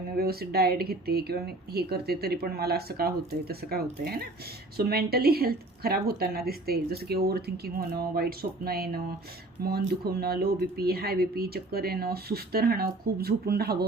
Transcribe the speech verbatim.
मी व्यवस्थित डाएट घेते किंवा मी हे करते तरी पण मला असं का होतंय तसं का होतंय है ना. सो मेंटली हेल्थ खराब होताना दिसते, जसं की ओव्हर थिंकिंग होणं, वाईट स्वप्न येणं, मन दुखवणं, लो बीपी, हाय बीपी, चक्कर येणं, सुस्त राहणं, खूप झोपून राहावं,